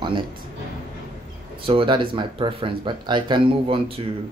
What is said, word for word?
on it. So that is my preference, but I can move on to